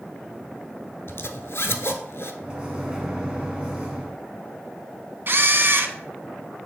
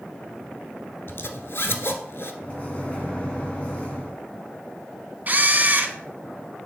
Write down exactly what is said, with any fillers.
(no speech)